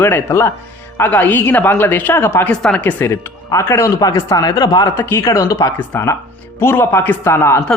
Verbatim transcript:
ಬೇಡಾಯ್ತಲ್ಲ. ಆಗ ಈಗಿನ ಬಾಂಗ್ಲಾದೇಶ ಆಗ ಪಾಕಿಸ್ತಾನಕ್ಕೆ ಸೇರಿತ್ತು. ಆ ಕಡೆ ಒಂದು ಪಾಕಿಸ್ತಾನ ಇದ್ರೆ ಭಾರತಕ್ಕೆ ಈ ಕಡೆ ಒಂದು ಪಾಕಿಸ್ತಾನ, ಪೂರ್ವ ಪಾಕಿಸ್ತಾನ ಅಂತ